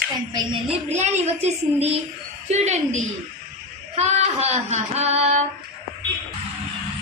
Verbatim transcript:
And finally biryani వచ్చేసింది చూడండి. హా హా హా హా